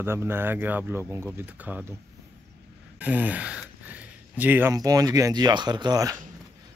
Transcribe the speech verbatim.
बनाया गया, आप लोगों को भी दिखा दूं। जी हम पहुंच गए हैं जी आखिरकार